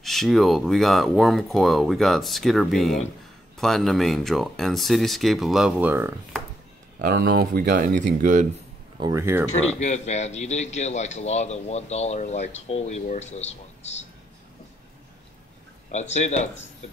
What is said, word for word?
Shield, we got Wormcoil, we got Skitterbeam, Platinum Angel, and Cityscape Leveler. I don't know if we got anything good over here. Pretty but good, man. You did get like a lot of the one dollar, like totally worthless ones. I'd say that's